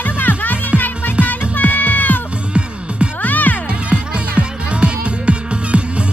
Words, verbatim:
หรือเปล่าคะยังไงไปตายหรือเปล่า